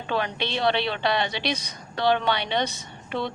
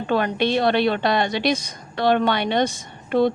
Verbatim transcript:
twenty or iota as it is, or minus two